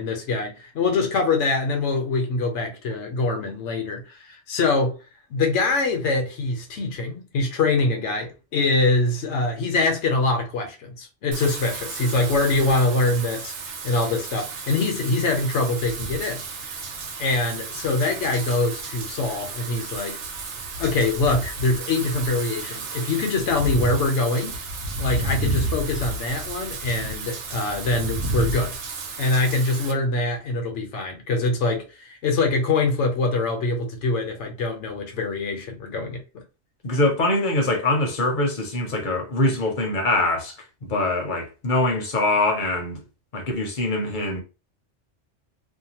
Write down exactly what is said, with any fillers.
this guy, and we'll just cover that, and then we'll, we can go back to Gorman later. So the guy that he's teaching, he's training a guy, is uh, he's asking a lot of questions. It's suspicious. He's like, where do you want to learn this and all this stuff? And he's he's having trouble taking it in. And so that guy goes to Saul, and he's like, okay, look, there's eight different variations. If you could just tell me where we're going, like, I could just focus on that one, and uh, then we're good. And I can just learn that, and it'll be fine. Because it's like, it's like a coin flip whether I'll be able to do it if I don't know which variation we're going in. Because the funny thing is, like, on the surface, it seems like a reasonable thing to ask. But, like, knowing Saul and, like, if you've seen him in